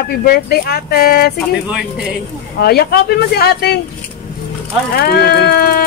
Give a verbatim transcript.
Happy birthday, ate. Sige. Happy birthday. Oh, yakapin mo si ate. Ah.